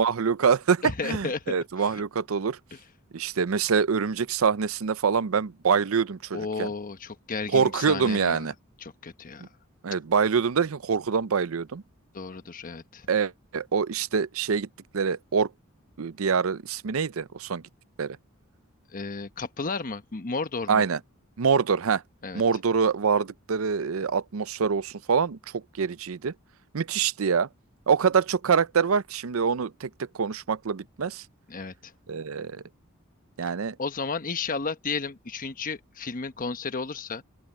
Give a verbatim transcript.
mahlukat. Evet, mahlukat olur. İşte mesela örümcek sahnesinde falan ben bayılıyordum çocukken. Oo, çok gergin bir sahne Korkuyordum ya. yani. Çok kötü ya. Evet, bayılıyordum derken korkudan bayılıyordum. Doğrudur, evet. E, e, o işte şey gittikleri Ork e, diyarı ismi neydi? O son gittikleri. Ee, kapılar mı? Mordor mu? Aynen. Mordor ha. Evet. Mordor'a vardıkları e, atmosfer olsun falan çok gericiydi. Müthişti ya. O kadar çok karakter var ki şimdi onu tek tek konuşmakla bitmez. Evet. Ee, yani O zaman inşallah diyelim üçüncü filmin konseri olursa